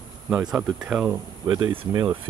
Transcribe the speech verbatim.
Now it's hard to tell whether it's male or female.